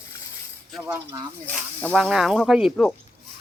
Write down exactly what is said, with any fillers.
ระวังน้ำระวังน้ำเขาเขาหยิบลูก